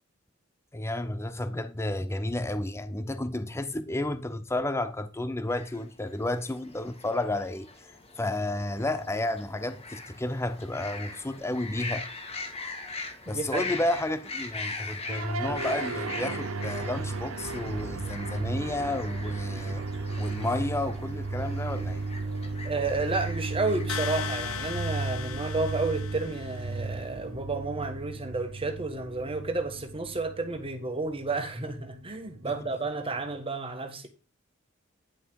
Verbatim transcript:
أيام المدرسة بجد جميلة قوي. يعني أنت كنت بتحس بإيه وأنت بتتفرج على الكرتون دلوقتي، وأنت دلوقتي وأنت بتتفرج على إيه؟ فلا يعني حاجات تفتكرها بتبقى مبسوط قوي بيها. دي بس قول لي حقيقة. بقى حاجة تانية، أنت كنت من النوع بقى اللي بياخد لانش بوكس والزمزمية و... والمية وكل الكلام ده ولا إيه؟ آه لا مش قوي بصراحة، يعني أنا من النوع اللي هو في أول الترم آه بابا وماما عملوا لي سندوتشات وزمزمية وكده، بس في نص بقى الترم بيبيعوا لي بقى. ببدأ بقى نتعامل بقى مع نفسي.